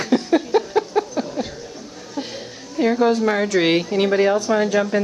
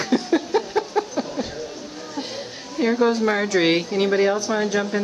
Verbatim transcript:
Here goes Marjorie. Anybody else want to jump in?